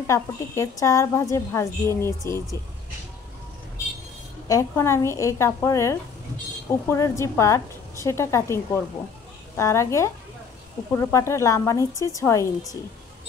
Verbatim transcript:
কাপড়টিকে চার ভাঁজে ভাঁজ দিয়ে নিয়েছি। এই যে এখন আমি এই কাপড়ের উপরের যে পার্ট সেটা কাটিং করব। তার আগে উপরের পার্টের লম্বা নিচ্ছি ছয় ইঞ্চি।